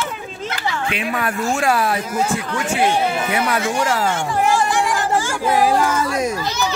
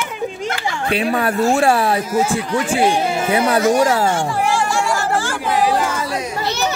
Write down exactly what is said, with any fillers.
¡Qué madura! ¡Cuchi, cuchi! ¡Qué madura!